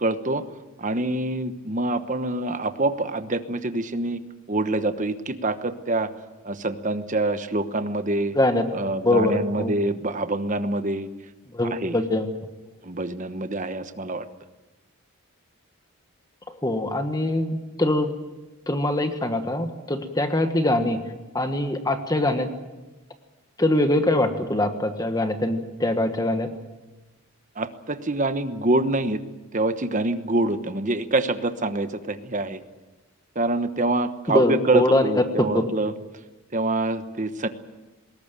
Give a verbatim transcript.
कळतो आणि मग आपण अ, आपोआप अध्यात्माच्या दिशेने ओढले जातो. इतकी ताकद त्या अ, संतांच्या श्लोकांमध्ये, गाण्यात अ, बरोबर आहे. हो. गाण्यांमध्ये, ब अभंगांमध्ये भ आहे. भजन. भजनांमध्ये आहे असं मला वाटतं. हो आणि तर तर मला एक सांगा आता, तर त्या काळातली गाणी आणि आजच्या गाण्यात तर वेगळं काय वाटतं तुला आत्ताच्या गाण्यात आणि त्या काळच्या गाण्यात? आत्ताची गाणी गोड नाहीयेत. तेव्हाची गाणी गोड होतं. म्हणजे एका शब्दात सांगायचं तर हे आहे. कारण तेव्हा काव्य बरं. कळत गोड आणि होतं. अर्थ बरोबर. तेव्हातलं तेव्हा ते